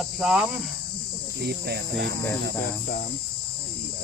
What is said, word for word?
สามสี่แปดสี่แปดสาม